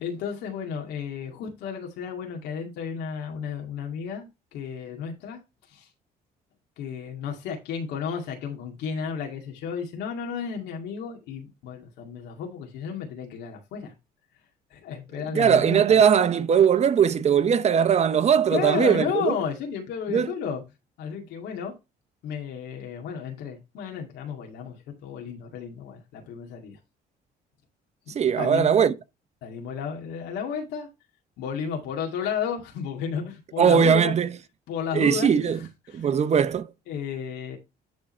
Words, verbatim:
Entonces, bueno, eh, justo da la casualidad, bueno, que adentro hay una, una, una amiga que nuestra, que no sé a quién conoce, a quién, con quién habla, qué sé yo, y dice, no, no, no, es mi amigo, y bueno, o sea, me zafó porque si yo no me tenía que quedar afuera, esperando que Claro, y no te vas a ni poder volver porque si te volvías te agarraban los otros también, Claro, ¿me entendés? no, yo ni en pedo voy No- solo. Así que bueno, me, bueno, entré. Bueno, entramos, bailamos, yo todo lindo, re lindo, bueno, la primera salida. Sí, ahora la Salimos, vuelta. salimos a la, a la vuelta, volvimos por otro lado, porque no, por las dudas, Obviamente. por las Eh, dudas. sí, por supuesto. Eh,